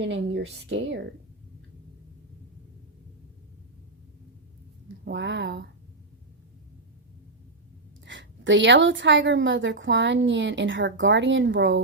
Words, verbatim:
And you're scared. Wow. The yellow tiger mother Kuan Yin in her guardian role